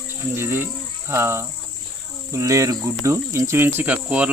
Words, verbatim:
ఇది లేరు గుడ్డు ఇంచుమించుగా కూర